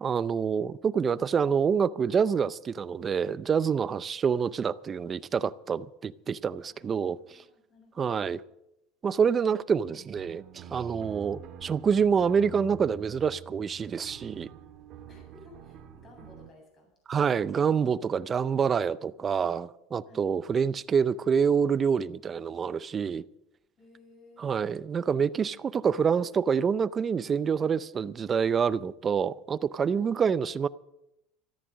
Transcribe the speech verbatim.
あの、特に私はあの音楽、ジャズが好きなので、ジャズの発祥の地だっていうんで行きたかったって言ってきたんですけど、はい。まあ、それでなくてもですね、あの、食事もアメリカの中では珍しく美味しいですし、はい、ガンボとかジャンバラヤとか、あとフレンチ系のクレオール料理みたいなのもあるし、はい。なんかメキシコとかフランスとかいろんな国に占領されてた時代があるのと、あとカリブ海の島